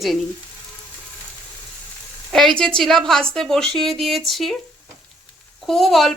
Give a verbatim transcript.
jenny এই যে চিলা ভাজতে বসিয়ে দিয়েছি, খুব অল্প